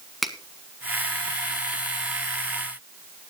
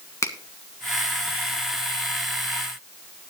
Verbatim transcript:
(no speech)